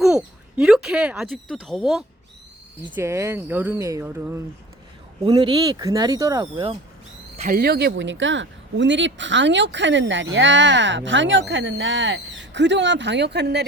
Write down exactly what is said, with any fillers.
춥고 이렇게 아직도 더워? 이젠 여름이에요, 여름. 오늘이 그날이더라고요. 달력에 보니까 오늘이 방역하는 날이야. 아, 방역. 방역하는 날. 그동안 방역하는 날이